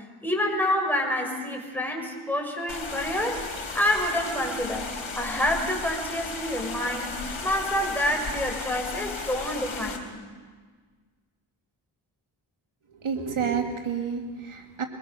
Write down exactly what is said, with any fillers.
Even now, when I see friends pursuing careers I wouldn't consider, I have to consciously remind myself that their choices don't define me. Exactly.